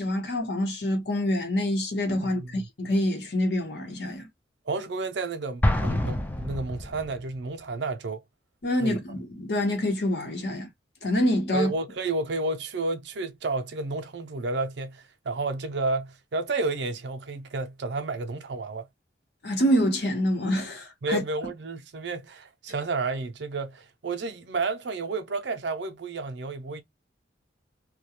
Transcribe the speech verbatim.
喜欢看黄石公园那一系列的话，你可以你可以也去那边玩一下呀。黄石公园在那个蒙那个蒙塔纳，就是蒙塔纳州嗯，你那个。对啊，你也可以去玩一下呀。反正你可以，的我可以，我可以，我去，我去找这个农场主聊聊天，然后这个，然后再有一点钱，我可以给他找他买个农场娃娃。啊这么有钱的吗？还没有没有，我只是随便想想而已。这个我这买了农场以后，我也不知道干啥，我也不会养牛，也不会